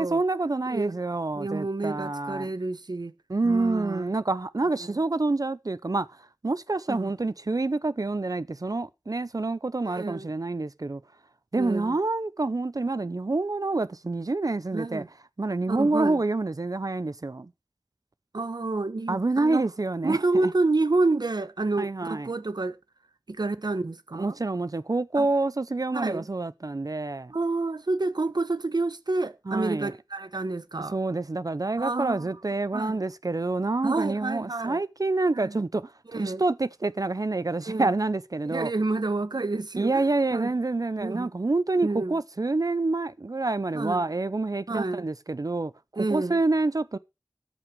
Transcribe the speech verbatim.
え、そんなことないですよ、いや、もう絶目が疲対。れるし、うーん、はなんか、はなんかい。思想が飛んじゃうっていうか、まあ、もしかしたらほんうん。とに注意深く読んでないって、その、ね、そのこともあるかもしれないんですけど、でもなうん。んかほんとにまだ日本語の方が私にじゅうねん住んでて、はい。まだ日あ、本語の方がはい。読むの全然早いんですよ。ああ、に危ないであの、すよね。もともと日本で、あはいの、学はい。校とか行かれたんですもか？ちろんもちろん、高あ、校卒業までははい。そうだったんで。ああ、それで高校卒業してアメリカにはい。行かれたんですか？そうです。だから大学からはずっと英語ああ、はい。なんですけれど、なんかはいはい日本はい。最近なんかちょっとうん。ええ。年取ってきてってなんか変な言い方してあれうん。なんですけれど。いやいや、まだお若いですいよ。やいやいや、はい。全然全然。なんうん。かほんとにここうん。数年前ぐらいまではい。は英語も平気だっはい。たんですけれど、ここええ。数年ちょっと